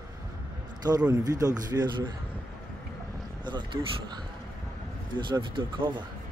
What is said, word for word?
Toruń, widok z wieży ratusza, wieża widokowa.